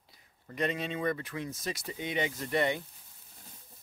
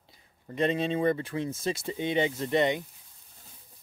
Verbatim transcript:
We're getting anywhere between six to eight eggs a day.